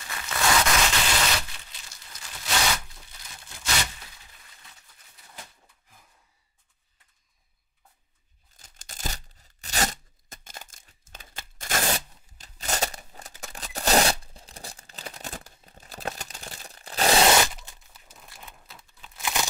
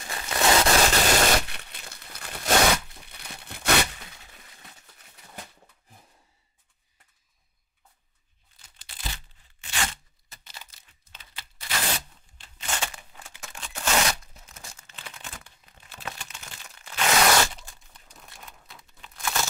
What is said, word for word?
(no speech)